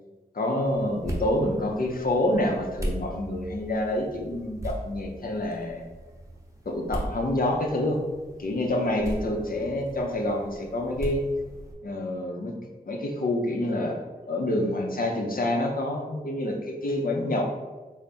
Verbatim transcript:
Có buổi tối mình có cái phố nào mà thường mọi người hay ra đấy, kiểu, nhậu nhẹt hay là tụ tập hóng gió cái thứ hông? Kiểu như, trong này thường thường sẽ trong Sài Gòn sẽ có mấy cái, ờ, mấy c mấy cái khu, kiểu như là, ở đường Hoàng Sa, Trường Sa nó có giống như là cái cái quán nhậu.